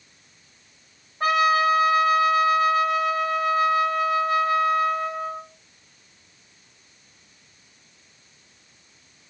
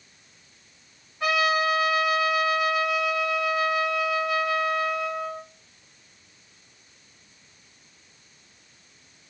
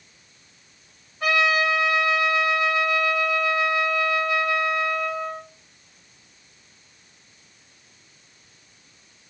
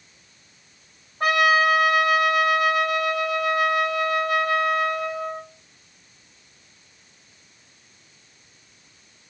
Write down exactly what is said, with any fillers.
(no speech)